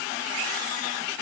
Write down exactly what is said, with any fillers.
(no speech)